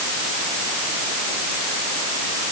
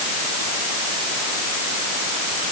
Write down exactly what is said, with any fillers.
(no speech)